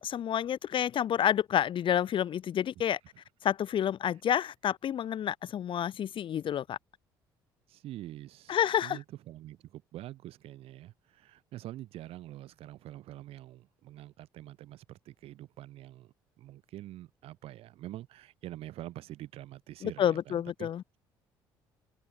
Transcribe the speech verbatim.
semuanya tuh kayak campur aduk, Kak, di dalam film itu. Jadi kayak satu film aja, tapi mengena semua sisi gitu loh, Kak. Sis, ini tuh film yang cukup bagus kayaknya ya. Nah, soalnya jarang loh sekarang film-film yang mengangkat tema-tema seperti kehidupan yang mungkin apa ya, memang ya namanya film pasti didramatisir Betul ya betul kan, tapi betul.